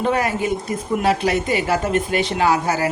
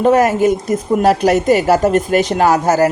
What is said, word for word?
రెండవ యాంగిల్ తీసుకున్నట్లయితే గత విశ్లేషణ ఆధారంగా